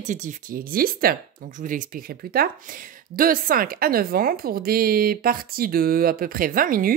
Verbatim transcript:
répétitif qui existe, donc je vous l'expliquerai plus tard, de cinq à neuf ans pour des parties de à peu près vingt minutes.